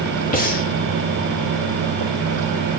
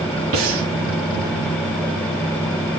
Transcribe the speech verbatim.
(no speech)